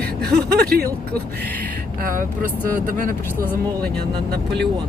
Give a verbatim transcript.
горілку. Просто до мене прийшло замовлення на Наполеон.